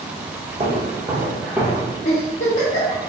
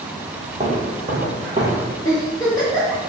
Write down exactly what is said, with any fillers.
(no speech)